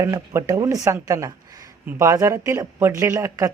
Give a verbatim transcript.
पटवून सांगताना बाजारातील पडलेला कचरा